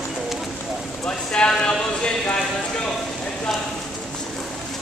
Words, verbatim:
Lunge down, elbows in, guys. Let's go. Heads up.